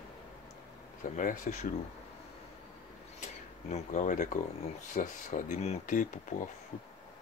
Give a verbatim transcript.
Ça c'est chelou. Donc ah ouais d'accord, donc ça sera démonté pour pouvoir foutre